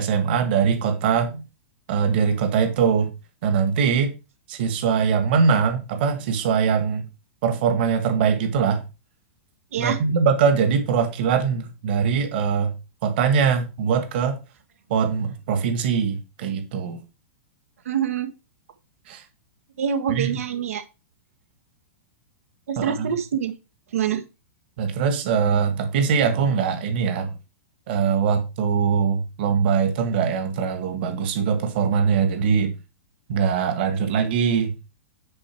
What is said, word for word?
S M A dari kota eh, dari kota itu. Nah, nanti siswa yang menang, apa siswa yang performanya terbaik itulah, nah Ya. itu bakal jadi perwakilan dari eh, kotanya buat ke PON provinsi kayak gitu. Mhm. Iya, budenya ini ya. Terus terus Heeh. terus nih. Gimana? Nah terus eh, tapi sih aku nggak ini ya, eh, waktu lomba itu nggak yang terlalu bagus juga performanya, jadi nggak lanjut lagi.